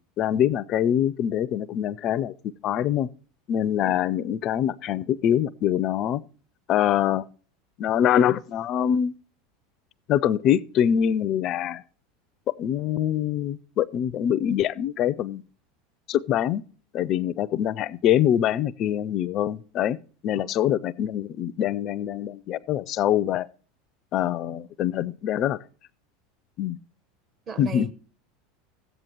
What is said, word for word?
là anh biết là cái kinh tế thì nó cũng đang khá là suy thoái đúng không? Nên là những cái mặt hàng thiết yếu mặc dù nó ờ, nó nó nó nó nó cần thiết, tuy nhiên là vẫn vẫn vẫn bị giảm cái phần xuất bán, tại vì người ta cũng đang hạn chế mua bán này kia nhiều hơn đấy, nên là số đợt này cũng đang đang đang đang, đang giảm rất là sâu, và ờ, tình hình cũng đang rất là. Ừ. Dạo này